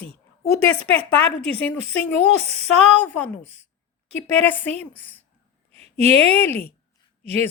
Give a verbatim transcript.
este o despertaram, dizendo: Senhor, salva-nos, que perecemos. E ele, Jesus,